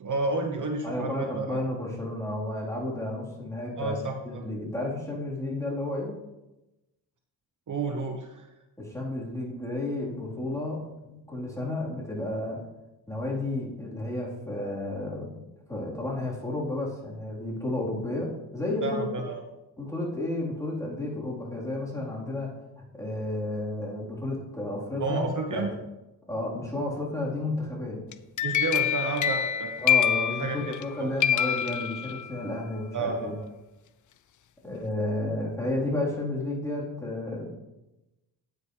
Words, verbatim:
اه قول لي قول لي شوف ايوه خرج معلومات من بقى. بايرن وبرشلونه، هما هيلعبوا ده نص النهائي بتاع اه صح الشامبيونز صح. ليج. انت عارف الشامبيونز ليج ده اللي هو ايه؟ قول قول. الشامبيونز ليج دي بطوله كل سنه بتبقى نوادي اللي هي في, في طبعا هي في اوروبا، بس يعني دي بطوله اوروبيه زي بطوله فاهمك انا. بطوله ايه بطوله انديه اوروبا كده، زي مثلا عندنا آه، بطوله افريقيا أمم بتاعت. افريقيا. اه مش هو افريقيا دي منتخبات. مش دول فعلا، اه فاهم فاهم. اه لو دي حاجة بطولة كده. أفريقيا اللي هي النوادي بقى اللي بيشارك فيها الأهلي ومش اه عارف اه. إيه. آه فهي دي بقى الشامبيونز ليج ديت. آه